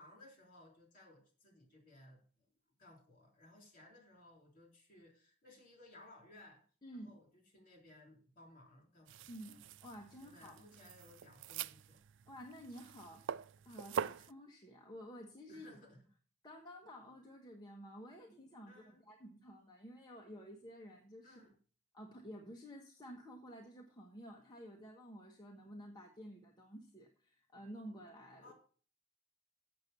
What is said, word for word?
忙的时候就在我自己这边干活，然后闲的时候我就去，那是一个养老院，嗯、然后我就去那边帮忙干活。嗯，哇，真好！目前有两份工作。哇，那你好，好充实呀！我我其实刚刚到欧洲这边嘛，我也挺想做家庭舱的，因为有有一些人就是。嗯呃，朋也不是算客户了，就是朋友，他有在问我说能不能把店里的东西呃弄过来。